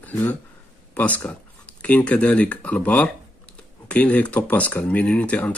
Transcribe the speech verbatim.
لو باسكال. كاين كذلك البار وكاين الهيكتو باسكال مين يونيتي ان